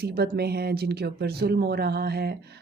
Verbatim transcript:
मुसीबत में हैं, जिनके ऊपर जुल्म हो रहा है,